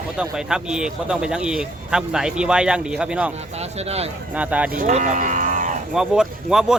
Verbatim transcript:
ก็ต้องไปทับอีกก็ต้องไปยังอีกทับสายทีไว้ย่างดีครับพี่น้องหน้าตาใช้ได้หน้าตาดีครับงัวโบดงัวโบ